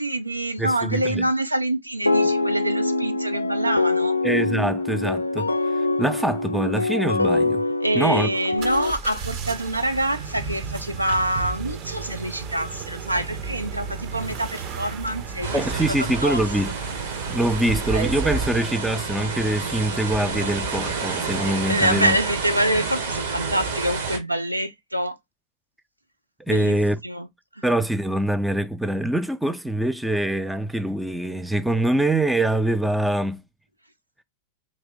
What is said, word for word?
Sì, di Le no, delle suditare. nonne salentine dici, quelle dell'ospizio che ballavano? Esatto, esatto. L'ha fatto poi alla fine o sbaglio? No, E no, ha portato una ragazza che faceva, non so se recitasse, lo sai, perché entrava tipo a metà performance e eh, sì, sì, sì, quello l'ho visto. L'ho visto, l'ho vi- io penso recitassero anche le finte guardie del corpo, secondo me, e vabbè, sapevano. le finte guardie del corpo sono fantastiche con quel balletto, Eh, bellissimo. Però sì, devo andarmi a recuperare. Lucio Corsi invece, anche lui, secondo me, aveva